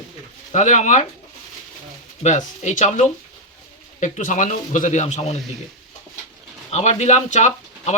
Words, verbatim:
তাহলে আমার ব্যাস এই চাপলুম, একটু সামান্য ঘষে দিলাম সামনের দিকে, আবার দিলাম চাপ।